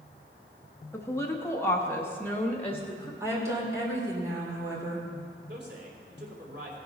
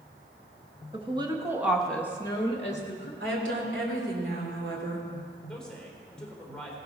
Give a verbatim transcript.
The political office known as the... I have done everything now, however. No saying. You took up a rival.